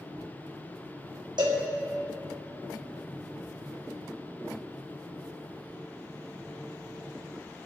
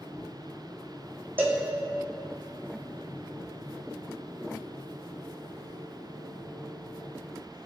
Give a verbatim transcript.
(no speech)